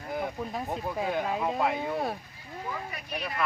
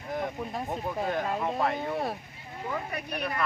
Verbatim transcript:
ขอบคุณทั้งสิบแปดไลค์เด้อ